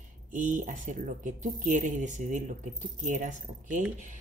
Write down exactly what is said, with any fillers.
y hacer lo que tú quieres y decidir lo que tú quieras, ¿ok?